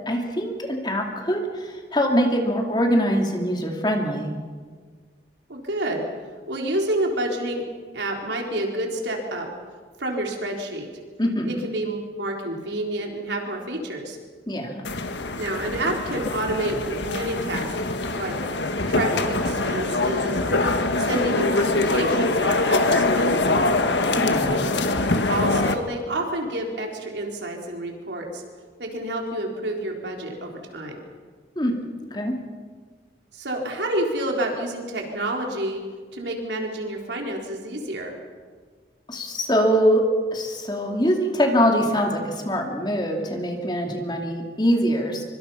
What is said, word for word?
I think an app could help make it more organized and user friendly. Well, good. Well, using a budgeting app might be a good step up from your spreadsheet. It can be more convenient and have more features. Yeah. Now, an app can automate any task, like tracking expenses, sending users, taking also, they often give extra insights and reports that can help you improve your budget over time. Hmm. Okay. So, how do you feel about using technology to make managing your finances easier? So, so using technology sounds like a smart move to make managing money easier.